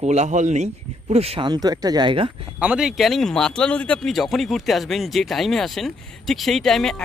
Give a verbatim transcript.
কোলাহল নেই, পুরো শান্ত একটা জায়গা। আমাদের এই ক্যানিং মাতলা নদীতে আপনি যখনই ঘুরতে আসবেন, যে টাইমে আসেন ঠিক সেই টাইমে